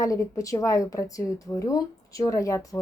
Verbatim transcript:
Далі відпочиваю, працюю, творю. Вчора я творила